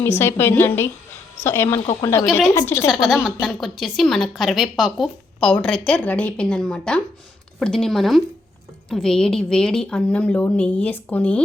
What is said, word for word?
Miss అయిపోయిందండి. So ఏమనుకోకుండా చూసారు కదా. మొత్తానికి వచ్చేసి మన కరివేపాకు పౌడర్ అయితే రెడీ అయిపోయింది అనమాట. ఇప్పుడు దీన్ని మనం వేడి వేడి అన్నంలో నెయ్యి వేసుకొని